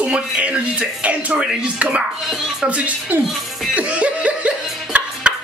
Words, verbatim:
so much energy to enter it and just come out. I'm saying, just, mm.